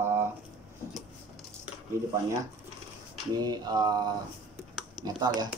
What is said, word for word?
uh, di depannya ini uh, metal ya,